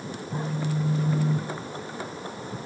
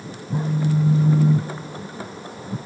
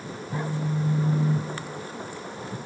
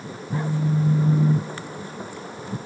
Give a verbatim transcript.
(no speech)